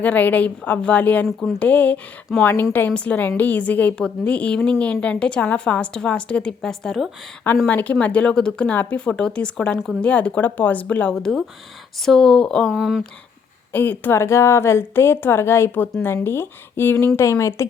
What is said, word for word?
Ride అయి అవ్వాలి అనుకుంటే మార్నింగ్ టైమ్స్లో రండి, ఈజీగా అయిపోతుంది. ఈవినింగ్ ఏంటంటే చాలా ఫాస్ట్ ఫాస్ట్గా తిప్పేస్తారు. అండ్ మనకి మధ్యలో ఒక దుక్కు నాపి ఫోటో తీసుకోవడానికి ఉంది, అది కూడా పాసిబుల్ అవ్వదు. సో త్వరగా వెళ్తే త్వరగా అయిపోతుందండి. ఈవినింగ్ టైం అయితే